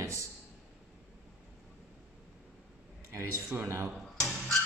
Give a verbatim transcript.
Yes. Here is full now.